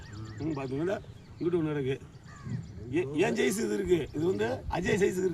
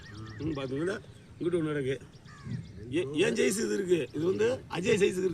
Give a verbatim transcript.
பார்த்தீங்கன்னா இங்கிட்ட ஒன்று இருக்கு ஏன் சைஸ் இது இருக்கு இது வந்து அஜய் சைஸ் இருக்கு